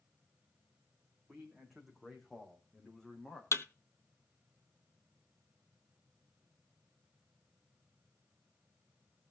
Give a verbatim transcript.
We entered the great hall, and it was remarked